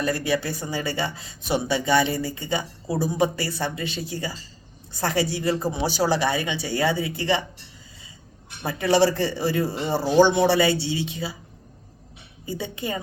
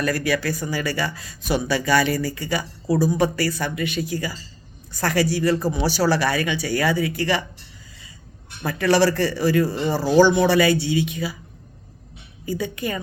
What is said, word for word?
നല്ല വിദ്യാഭ്യാസം നേടുക, സ്വന്തം കാലിൽ നിൽക്കുക, കുടുംബത്തെ സംരക്ഷിക്കുക, സഹജീവികൾക്ക് മോശമുള്ള കാര്യങ്ങൾ ചെയ്യാതിരിക്കുക, മറ്റുള്ളവർക്ക് ഒരു റോൾ മോഡലായി ജീവിക്കുക. ഇതൊക്കെയാണ്